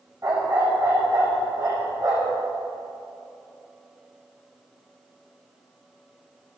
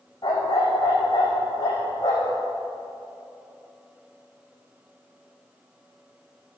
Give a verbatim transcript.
(no speech)